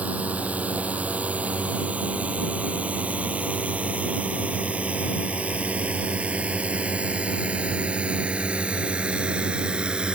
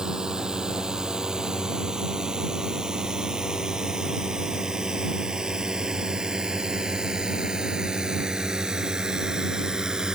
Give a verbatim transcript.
(no speech)